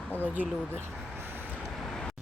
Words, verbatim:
молоді люди.